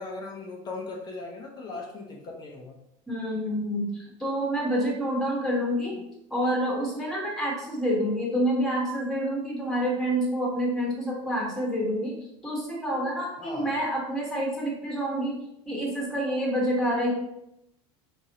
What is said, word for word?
अगर हम note down करते जाएंगे ना तो लास्ट में दिक्कत नहीं होगा। हम्म हम्म, हम्म। तो मैं बजट नोट डाउन कर लूंगी और उसमें ना मैं एक्सेस दे दूंगी, तुम्हें भी एक्सेस दे दूंगी, तुम्हारे फ्रेंड्स को, अपने फ्रेंड्स को, सबको एक्सेस दे दूंगी। तो उससे क्या होगा ना कि मैं हाँ अपने साइड से लिखते जाऊंगी कि इस इसका ये बजट आ रहा है।